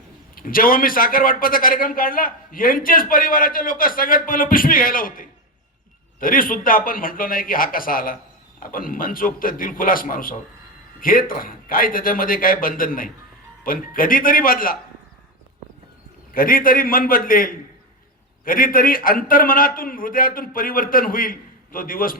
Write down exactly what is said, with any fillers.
जेव्हा मी साखर वाटपाचा कार्यक्रम काढला, यांचेच परिवाराचे लोक सगळ्यात पहिलं पिशवी घ्यायला होते, तरी सुद्धा आपण म्हटलो नाही की हा कसा आला. आपण मनसोक्त दिलखुलास माणूस आहोत, घेत राहा, काय त्याच्यामध्ये काय बंधन नाही. पण कधीतरी बदला, कधीतरी मन बदलेल, कधीतरी अंतर्मनातून हृदयातून परिवर्तन होईल, तो दिवस